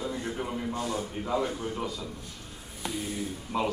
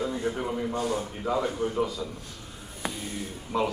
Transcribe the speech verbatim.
Treninga je bilo mi malo i daleko i dosadno i malo